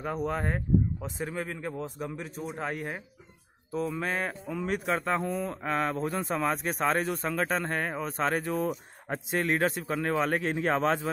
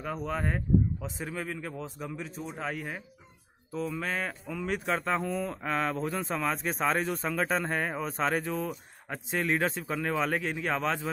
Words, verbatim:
लगा हुआ है और सिर में भी इनके बहुत गंभीर चोट आई है। तो मैं उम्मीद करता हूँ बहुजन समाज के सारे जो संगठन हैं और सारे जो अच्छे लीडरशिप करने वाले कि इनकी आवाज़